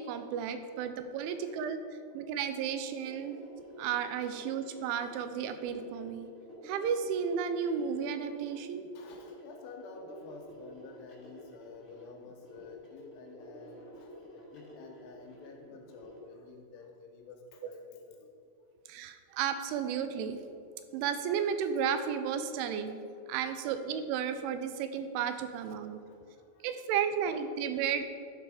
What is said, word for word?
complex, but the political mechanization are a huge part of the appeal for me. Have you seen the new movie adaptation? Yes, I love the first one. The Dennis uh, Villeneuve's uh, did an, uh, did an uh, incredible job bringing that universe to life visually. Absolutely. The cinematography was stunning. I'm so eager for the second part to come out. It felt like they were